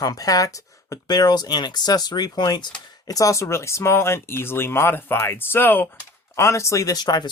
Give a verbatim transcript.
compact with barrels and accessory points. It's also really small and easily modified. So honestly, this drive is